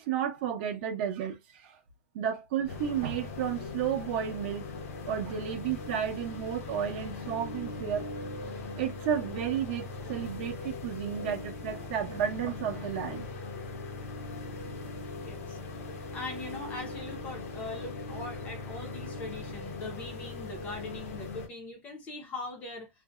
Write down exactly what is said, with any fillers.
not forget the desserts. The kulfi made from slow-boiled milk or jalebi fried in hot oil and soaked in syrup. It's a very rich, celebratory cuisine that reflects the abundance of the land. Yes. And you know, as you look at uh, look at all, at all these traditions, the weaving, the gardening, the cooking, you can see how they're